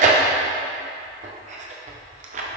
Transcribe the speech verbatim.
(no speech)